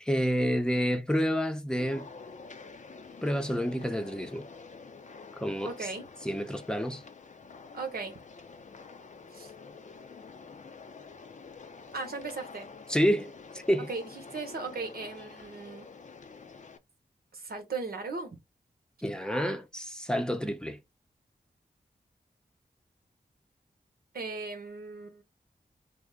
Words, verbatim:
eh, de pruebas de pruebas olímpicas de atletismo, como Ok, cien metros planos. ok. Ah, ya empezaste. Sí, Ok, sí. dijiste eso. Ok, em, ¿salto en largo? Ya, salto triple. Em,